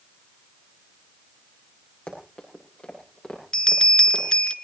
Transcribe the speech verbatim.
(no speech)